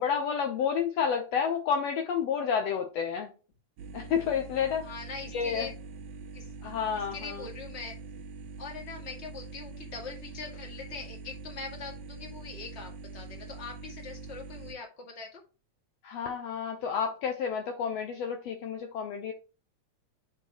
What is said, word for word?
बड़ा वो लग बोरिंग सा लगता है, वो कॉमेडी कम बोर ज्यादा होते हैं। तो इसलिए ना हाँ ना, इसके ये लिए इस हाँ इसके लिए हाँ बोल रही हूँ मैं। और है ना, मैं क्या बोलती हूँ कि डबल फीचर कर लेते हैं। एक एक तो मैं बता दूंगी मूवी, एक आप बता देना, तो आप भी सजेस्ट करो कोई मूवी आपको पता है तो। हाँ हाँ, तो आप कैसे, मैं तो कॉमेडी, चलो ठीक है, मुझे कॉमेडी